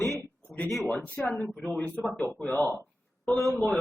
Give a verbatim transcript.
고객이 원치 않는 구조일 수밖에 없고요. 또는 뭐